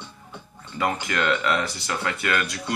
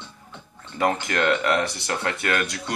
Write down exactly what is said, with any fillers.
Donc, euh, euh, c'est ça. Fait que du coup,